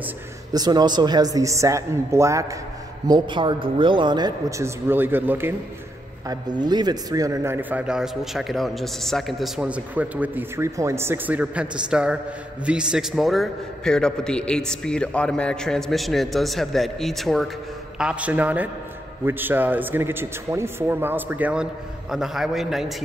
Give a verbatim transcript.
This one also has the satin black Mopar grill on it, which is really good looking. I believe it's three hundred ninety-five dollars. We'll check it out in just a second. This one is equipped with the three point six liter Pentastar V six motor, paired up with the eight speed automatic transmission. And it does have that e-torque option on it, which uh, is going to get you twenty-four miles per gallon on the highway, nineteen